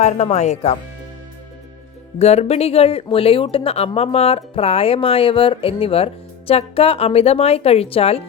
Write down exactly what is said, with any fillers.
കാരണമായേക്കാം. ഗർഭിണികൾ, മുലയൂട്ടുന്ന അമ്മമാർ, പ്രായമായവർ എന്നിവർ ചക്ക അമിതമായി കഴിച്ചാൽ